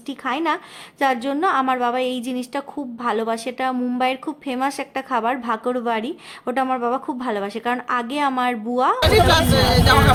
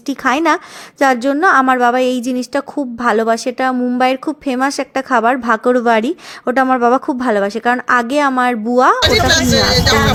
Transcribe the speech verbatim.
মিষ্টি খায় না, যার জন্য আমার বাবা এই জিনিসটা খুব ভালোবাসে। এটা মুম্বাইয়ের খুব ফেমাস একটা খাবার ভাকরওয়াড়ি, ওটা আমার বাবা খুব ভালোবাসে, কারণ আগে আমার বুয়া